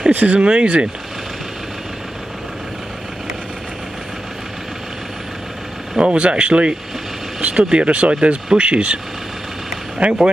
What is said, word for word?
This is amazing. I was actually stood the other side, there's bushes. Out by